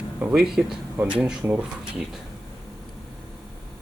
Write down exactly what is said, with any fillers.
вихід, один шнур вхід.